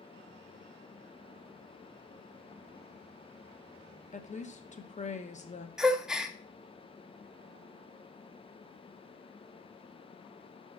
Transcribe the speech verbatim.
At least to praise the